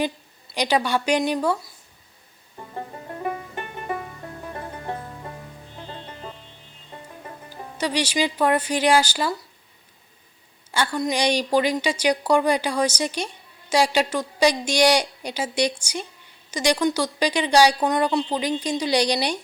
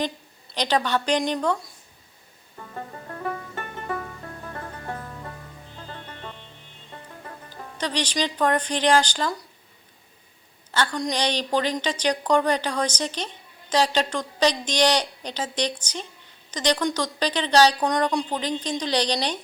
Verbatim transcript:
এটা ভাপিয়ে নিব। তো বিশ মিনিট পরে ফিরে আসলাম। এখন এই পুডিংটা চেক করব এটা হয়েছে কি। তো একটা টুথপিক দিয়ে এটা দেখছি। তো দেখুন টুথপিকের গায়ে কোনো রকম পুডিং কিন্তু লেগে নেই।